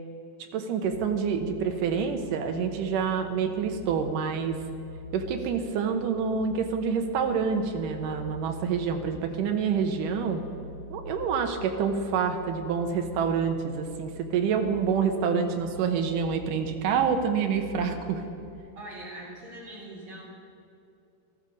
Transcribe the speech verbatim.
Tipo assim, questão de, de preferência, a gente já meio que listou, mas eu fiquei pensando no, em questão de restaurante, né, na, na nossa região. Por exemplo, aqui na minha região, não- eu não acho que é tão farta de bons restaurantes assim. Você teria algum bom restaurante na sua região aí para indicar ou também é meio fraco? Olha, aqui na minha região